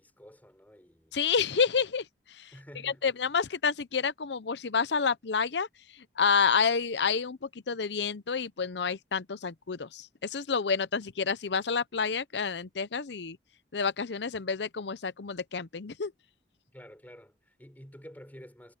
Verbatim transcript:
viscoso, ¿no? Y... Sí, fíjate, nada más que tan siquiera como por si vas a la playa, uh, hay, hay un poquito de viento y pues no hay tantos zancudos. Eso es lo bueno, tan siquiera si vas a la playa uh, en Texas y de vacaciones en vez de como estar como de camping. Claro, claro. ¿Y, y tú qué prefieres más?